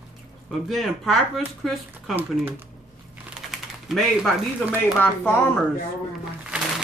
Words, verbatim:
Again, Piper's Crisp Company. Made by, these are made by farmers.